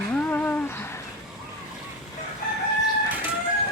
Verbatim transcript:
(no speech)